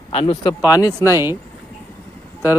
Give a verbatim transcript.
आणि नुसतं पाणीच नाही तर